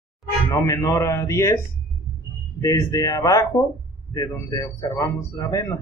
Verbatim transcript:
no menor a diez, desde abajo de donde observamos la vena.